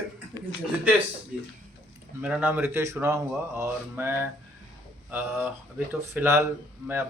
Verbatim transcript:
रितेश जी, मेरा नाम रितेश शुरा हुआ और मैं आ, अभी तो फ़िलहाल मैं